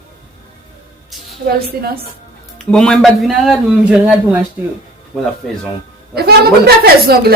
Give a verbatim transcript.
Valstinas. Bon, moi, je ne vais pas venir à la maison pour m'acheter. Bon, la faisons. Et comment on peut faire ça?